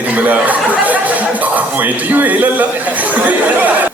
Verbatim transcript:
പോയിട്ട് യു എയിലല്ല